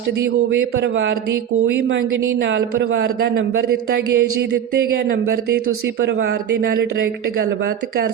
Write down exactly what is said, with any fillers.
ਦੀ ਹੋਵੇ, ਪਰਿਵਾਰ ਦੀ ਕੋਈ ਮੰਗ ਨਹੀਂ, ਨਾਲ ਪਰਿਵਾਰ ਦਾ ਨੰਬਰ ਦਿੱਤਾ ਗਿਆ ਜੀ। ਦਿੱਤੇ ਗਏ ਨੰਬਰ 'ਤੇ ਤੁਸੀਂ ਪਰਿਵਾਰ ਦੇ ਨਾਲ ਡਾਇਰੈਕਟ ਗੱਲਬਾਤ ਕਰ